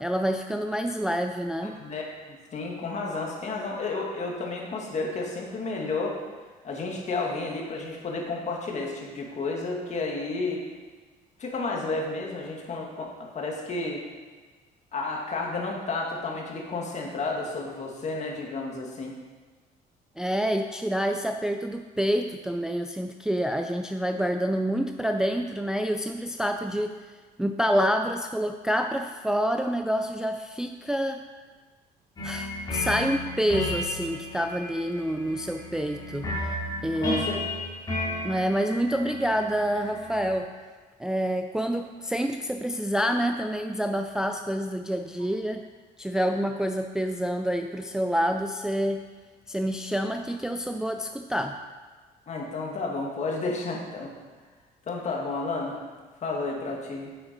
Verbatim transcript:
Ela vai ficando mais leve, né? Né? Sim, com razão, você tem razão. Eu, eu também considero que é sempre melhor a gente ter alguém ali para a gente poder compartilhar esse tipo de coisa, que aí fica mais leve mesmo. A gente quando- quando- parece que a carga não está totalmente ali concentrada sobre você, né? Digamos assim. É, e tirar esse aperto do peito também. Eu sinto que a gente vai guardando muito pra dentro, né? E o simples fato de, em palavras, colocar pra fora, o negócio já fica. Sai um peso, assim, que tava ali no, no seu peito. Com cer- É, mas muito obrigada, Rafael. É, quando, sempre que você precisar, né, também desabafar as coisas do dia a dia, tiver alguma coisa pesando aí pro seu lado, você, você me chama aqui que eu sou boa de escutar. Ah, então tá bom, pode deixar então. Então tá bom, Alana. Falou aí pra ti.